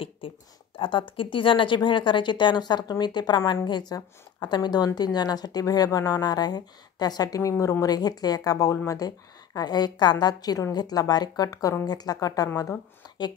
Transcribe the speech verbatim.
टिकते. आता किती जणांची भेळ करायची त्यानुसार तुम्ही ते प्रमाण घ्यायचं. आता मी दोन तीन जणांसाठी भेळ बनवणार आहे. त्यासाठी मी मुरमुरे घेतले एका बाउलमध्ये. एक कांदा चिरून घेतला, बारीक कट करून घेतला कटरमधून. एक